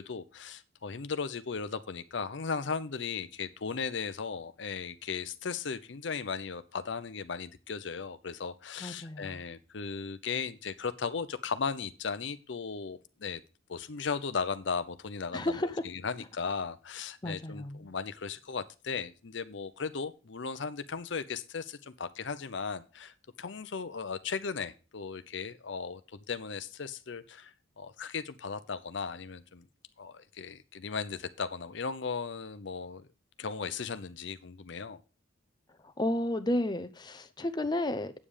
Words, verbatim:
도 더 힘들어지고 이러다 보니까 항상 사람들이 이렇게 돈에 대해서 예 이렇게 스트레스를 굉장히 많이 어 받아 하는 게 많이 느껴져요. 그래서 맞아요. 예 그게 인제 그렇다고 저 가만히 있자니 또 네 뭐 "숨 쉬어도 나간다." 뭐 "돈이 나간다." 뭐 이렇게 얘기를 하니까 예 좀 맞아요. 많이 그러실 것 같은데 인제 뭐 그래도 물론 사람들이 평소에 이렇게 스트레스를 좀 받긴 하지만 또 평소 어 최근에 또 이렇게 어 돈 때문에 스트레스를 어 크게 좀 받았다거나 아니면 좀 어 이렇게 이렇게 리마인드 됐다거나 뭐 이런 건 뭐 경우가 있으셨는지 궁금해요. 어 네. 최근에